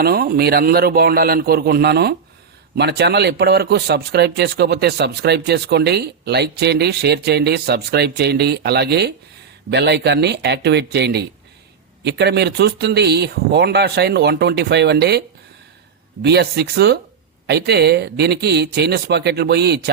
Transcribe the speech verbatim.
మీరందరూ బాగుండాలని కోరుకుంటున్నాను. మన ఛానల్ ఇప్పటివరకు సబ్స్క్రైబ్ చేసుకోకపోతే సబ్స్క్రైబ్ చేసుకోండి, లైక్ చేయండి, షేర్ చేయండి, సబ్స్క్రైబ్ చేయండి, అలాగే బెల్ ఐకాన్ని యాక్టివేట్ చేయండి. ఇక్కడ మీరు చూస్తుంది Honda shine one twenty five అండి, బిఎస్ సిక్స్. అయితే దీనికి చైనీస్ పాకెట్లు పోయి